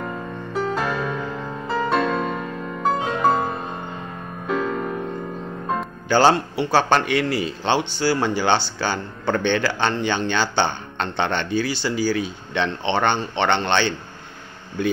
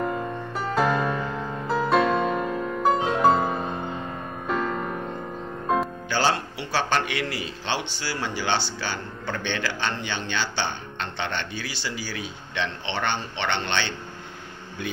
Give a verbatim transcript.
Dalam ungkapan ini, Lao Tzu menjelaskan perbedaan yang nyata antara diri sendiri dan orang-orang lain.